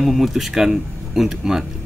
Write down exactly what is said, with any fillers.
memutuskan untuk mati.